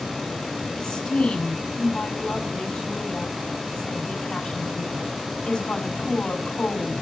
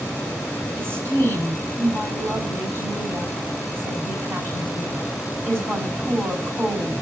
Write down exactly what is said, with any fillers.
Extreme, my lovely Julia, said he passionately, is but a poor cold